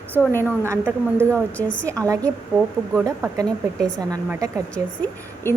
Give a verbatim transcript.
So నేను అంతకు ముందుగా వచ్చేసి అలాగే పోపుకు కూడా పక్కనే పెట్టేశాను అనమాట కట్ చేసి.